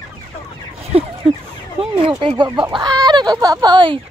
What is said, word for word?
Yung kay baba. Ah, nakagbaba oy.